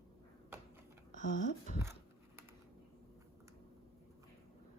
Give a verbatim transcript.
up,